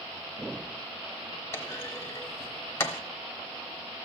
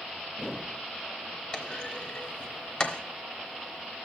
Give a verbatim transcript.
(no speech)